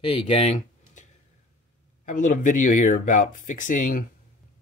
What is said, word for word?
Hey gang, I have a little video here about fixing